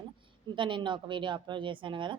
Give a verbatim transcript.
ఇంకా నిన్న ఒక వీడియో అప్లోడ్ చేశాను కదా,